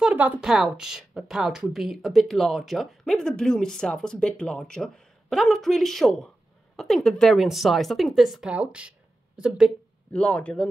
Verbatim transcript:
Thought about the pouch. The pouch would be a bit larger. Maybe the bloom itself was a bit larger, but I'm not really sure. I think the variant size, I think this pouch is a bit larger than